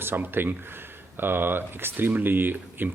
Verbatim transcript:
something uh, extremely important.